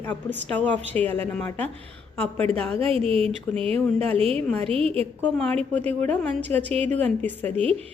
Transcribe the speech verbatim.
అప్పుడు stove off చేయాలన్నమాట. అప్పటిదాకా ఇది వేయించుకునే ఉండాలి. మరీ ఎక్కువ మాడిపోతే కూడా మంచిగా చేదుగా అనిపిస్తుంది.